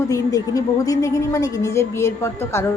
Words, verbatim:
বহুদিন দেখিনি বহুদিন দেখিনি মানে কি নিজের বিয়ের পর তো কারোর